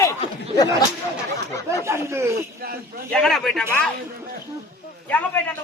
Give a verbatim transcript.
எங்கடா போயிட்டாமா? எங்க போயிட்டா?